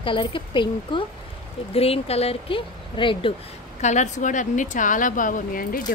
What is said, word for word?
Colour కి pink, green colour కి red colours కూడా అన్ని చాలా బాగున్నాయండి.